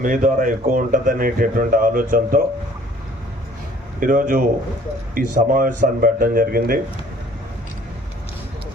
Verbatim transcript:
మీ ద్వారా ఎక్కువ ఉంటుందనేటటువంటి ఆలోచనతో ఈరోజు ఈ సమావేశాన్ని పెట్టడం జరిగింది.